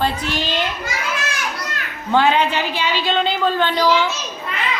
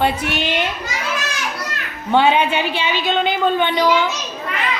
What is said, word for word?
પછી મહારાજ આવી ગયા, આવી ગયેલું નહીં બોલવાનું.